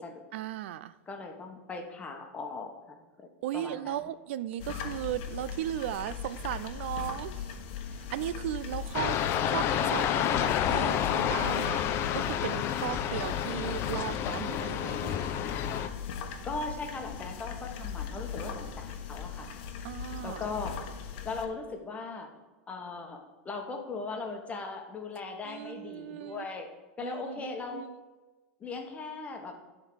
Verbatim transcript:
สะดุดอ่าก็เลยต้องไปผ่าออกค่ะอุ๊ยแล้วอย่างนี้ก็คือแล้วที่เหลือสงสารน้องๆอันนี้คือเราข้อข้อก็คือเป็นข้อเดียวที่รอดแล้วก็ใช่ค่ะหลังจากนั้นก็ก็ทำหมันเพราะรู้สึกว่าสงสารเขาอะค่ะแล้วก็แล้วเรารู้สึกว่าเออเราก็กลัวว่าเราจะดูแลได้ไม่ดีด้วยก็เลยโอเคเราเลี้ยงแค่แบบ